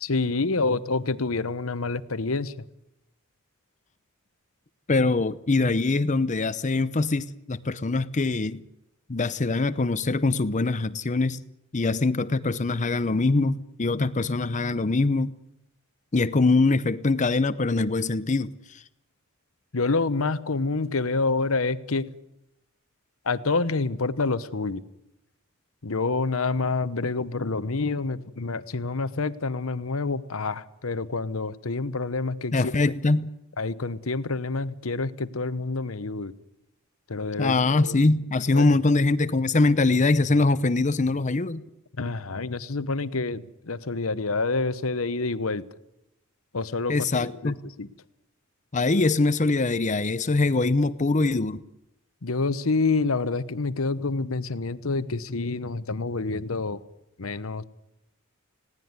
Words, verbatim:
Sí, o, o que tuvieron una mala experiencia. Pero, y de ahí es donde hace énfasis las personas que da- se dan a conocer con sus buenas acciones y hacen que otras personas hagan lo mismo y otras personas hagan lo mismo. Y es como un efecto en cadena, pero en el buen sentido. Yo lo más común que veo ahora es que a todos les importa lo suyo. Yo nada más brego por lo mío, me- me- si no me afecta, no me muevo. Ah, pero cuando estoy en problemas que Te quiero, afecta. ahí cuando estoy en problemas quiero es que todo el mundo me ayude. Pero debe Ah, ser. sí, así es un montón de gente con esa mentalidad y se hacen los ofendidos si no los ayudan. Ajá, y no se supone que la solidaridad debe ser de ida y vuelta, o solo cuando yo Exacto. necesito. Ahí es una solidaridad y eso es egoísmo puro y duro. Yo sí, la verdad es que me quedo con mi pensamiento de que sí nos estamos volviendo menos